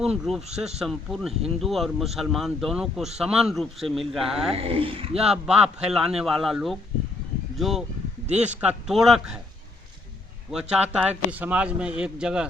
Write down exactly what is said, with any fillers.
पूर्ण रूप से संपूर्ण हिंदू और मुसलमान दोनों को समान रूप से मिल रहा है। यह अफवाह फैलाने वाला लोग जो देश का तोड़क है, वह चाहता है कि समाज में एक जगह